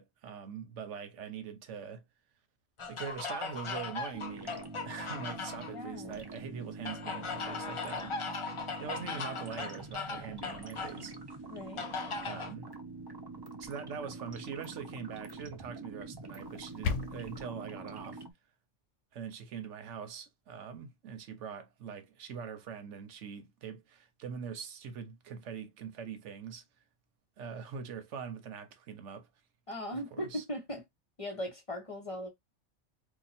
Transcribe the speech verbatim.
Um, but like I needed to. Like there were times it was really annoying me. I'm like, stop it, please. I, I hate people's hands being in my face like that. It wasn't even about the lighter, it was about their hand being on my face. Right. Um, so that that was fun. But she eventually came back. She didn't talk to me the rest of the night, but she did until I got off. And then she came to my house, um, and she brought like she brought her friend, and she they them and their stupid confetti confetti things, uh, which are fun, but then I have to clean them up. Oh, of course. You had like sparkles all